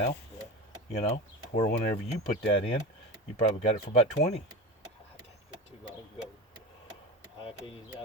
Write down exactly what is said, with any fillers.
now, yeah. You know, where whenever you put that in, you probably got it for about twenty. I got it too long ago. I can't,